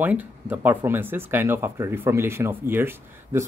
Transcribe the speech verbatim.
point, the performances kind of after reformulation of years. This